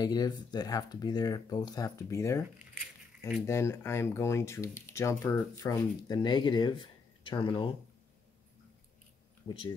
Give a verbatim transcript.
negative that have to be there, both have to be there. And then I'm going to jumper from the negative terminal, which is